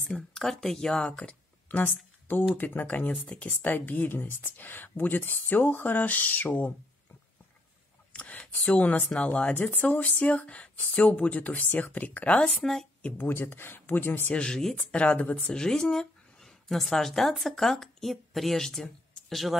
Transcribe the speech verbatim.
Карта якорь. Наступит, наконец-таки, стабильность. Будет все хорошо. Все у нас наладится у всех, все будет у всех прекрасно, и будет, будем все жить, радоваться жизни, наслаждаться, как и прежде. Желаю